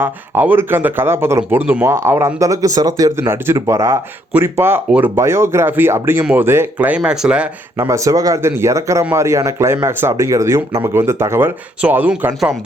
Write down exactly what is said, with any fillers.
அவருக்கு அந்த கதாபாத்திரம் பொருந்துமா, அவர் அந்த அளவுக்கு சிரத்தை எடுத்து நடிச்சிருப்பாரா? குறிப்பாக ஒரு பயோகிராஃபி அப்படிங்கும் போது கிளைமேக்ஸில் நம்ம சிவகார்த்திகேயன் இறக்குற மாதிரியான கிளைமேக்ஸ் அப்படிங்கிறதையும் நமக்கு வந்து தகவல். ஸோ அதுவும் கன்ஃபார்ம்.